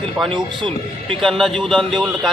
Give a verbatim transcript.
पाणी उपसून पिकांना जीवदान देऊन